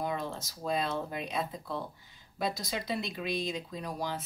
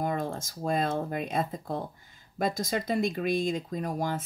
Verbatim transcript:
moral as well, very ethical. But to a certain degree, the Queen of Wands